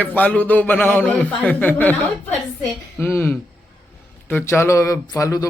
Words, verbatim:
ફાલુદો બનાવવાનું ફાલુદો બનાવવું પડશે. હમ તો ચાલો હવે ફાલુદો